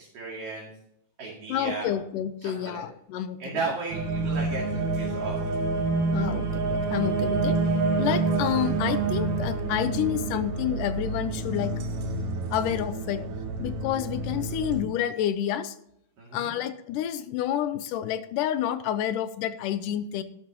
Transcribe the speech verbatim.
experience, Ah, okay, idea, okay, okay. something Yeah, like that. I'm okay And with that that. way, you will not get confused also. Ah, okay. Like I'm okay with it. Like um, I think uh, hygiene is something everyone should like aware of it because we can see in rural areas, uh, Mm-hmm. like there is no so like they are not aware of that hygiene thing.